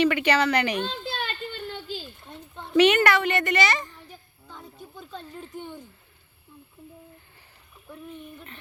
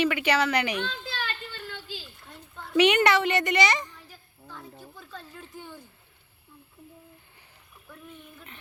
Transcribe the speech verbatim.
മീൻ പിടിക്കാൻ വന്നേ. മീൻ ഉണ്ടാവൂലേ ഇതില്?